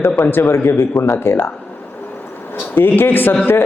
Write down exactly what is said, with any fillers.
पंचवर्गीय भिक्खूंना केला. एक एक सत्य